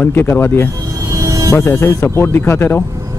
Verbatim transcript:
बन के करवा दिए। बस ऐसे ही सपोर्ट दिखाते रहो।